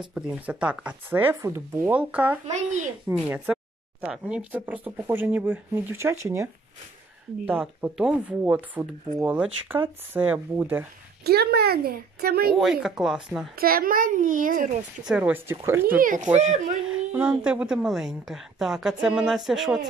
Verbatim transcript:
Подивимося. Так, а це футболка. Мені. Ні, це... Так, мені це просто, похоже, ніби не дівчаче, ні? Ні. Так, потім вот футболочка. Це буде... Для мене. Це мені. Ой, яка класна. Це мені. Це Ростіку. Це Ростіку, Артур, похоже. Ні, це мені. Вона на тебе буде маленька. Так, а це Манася, що це?